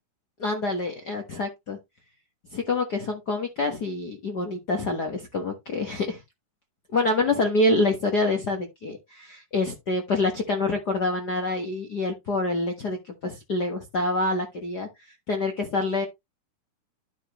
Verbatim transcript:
Ándale, exacto. Sí, como que son cómicas y, y bonitas a la vez, como que, bueno, al menos a mí la historia de esa de que, este, pues la chica no recordaba nada y, y él por el hecho de que pues le gustaba, la quería, tener que estarle